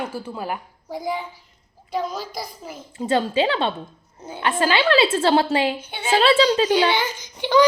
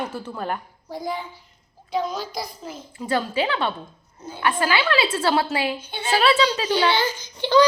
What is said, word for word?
सांगतो तुम्हाला? मला जमतच नाही. जमते ना बाबू, असं नाही म्हणायचं जमत नाही, सगळं जमते तुला.